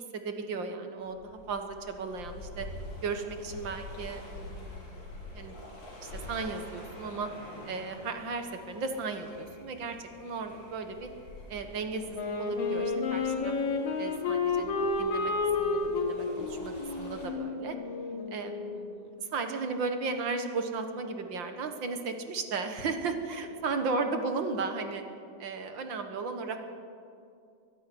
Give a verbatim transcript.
Hissedebiliyor yani o daha fazla çabalayan, işte, görüşmek için belki, ımm, hani, işte, sen yazıyorsun ama, eee, her her seferinde sen yazıyorsun ve gerçekten orada böyle bir, eee, dengesizlik olabiliyor. İşte, karşı taraf, eee, sadece, hani, dinleme kısmında da, dinleme, konuşma kısmında da böyle. Emm, sadece, hani, böyle bir enerji boşaltma gibi bir yerden seni seçmiş de sen de orada bulun da, hani, eee, önemli olan o ra